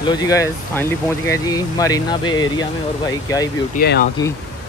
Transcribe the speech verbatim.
लो जी guys finally पहुंच गए जी मरीना बे area में। और भाई क्या ही ब्यूटी है यहाँ की।